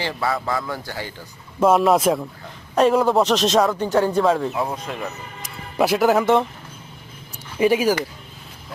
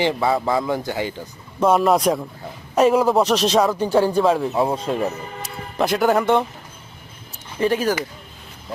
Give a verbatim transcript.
বাহান্ন ইঞ্চি হাইট আছে। বাহান্ন আছে এখন। এইগুলো তো বছর শেষে আরো তিন চার ইঞ্চি বাড়বে। অবশ্যই বাড়বে। পাশেটা দেখান তো, এটা কি জাতের?